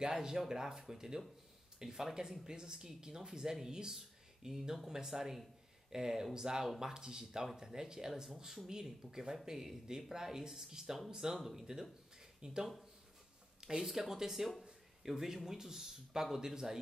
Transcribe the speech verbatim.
gás geográfico, entendeu? Ele fala que as empresas que, que não fizerem isso e não começarem a é, usar o marketing digital, a internet, elas vão sumirem, porque vai perder para esses que estão usando, entendeu? Então, é isso que aconteceu. Eu vejo muitos pagodeiros aí